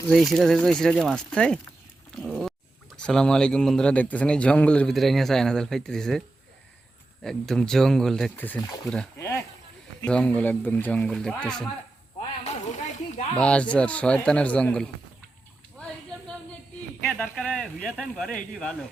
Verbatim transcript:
মাছ তাই। আসসালামু আলাইকুম বন্ধুরা, দেখতেছেন এই জঙ্গলের ভিতরে নিয়ে চায়না জাল ফাইতেছে। একদম জঙ্গল দেখতেছেন, পুরা জঙ্গল, একদম জঙ্গল দেখতেছেন, বাজার শয়তানের জঙ্গল।